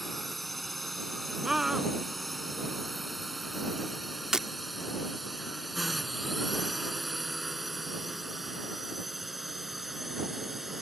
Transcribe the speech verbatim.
(no speech)